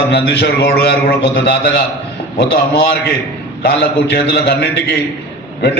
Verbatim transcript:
నందీశ్వర్ గౌడ్ గారు కూడా కొంత దాతగా మొత్తం అమ్మవారికి కాళ్ళకు చేతులకు అన్నింటికీ